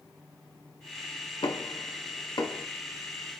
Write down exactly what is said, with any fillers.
(no speech)